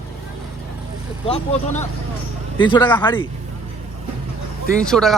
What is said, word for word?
তিনশো টাকা হাঁড়ি, তিনশো টাকা